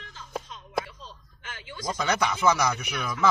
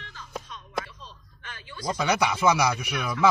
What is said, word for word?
知道好玩以后，呃，尤其我本来打算呢，就是慢。